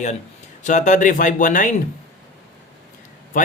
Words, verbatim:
Yun. So ato diri five one nine